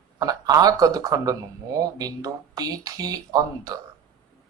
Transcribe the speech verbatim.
અને આ કદખંડનું બિંદુ P થી અંદર